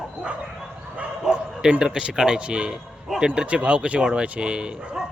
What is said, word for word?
tender कसे काढायचे, टेंडरचे भाव कसे वाढवायचे,